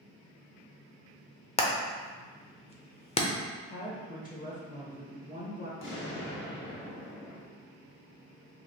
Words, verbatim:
Add once your left one, one black.